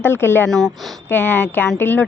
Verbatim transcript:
హోటల్కి వెళ్ళాను. క్యాంటీన్లో